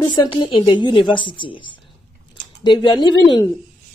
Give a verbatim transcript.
recently in the university. They were living in